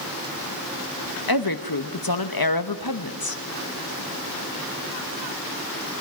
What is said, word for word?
Every prude puts on an air of repugnance.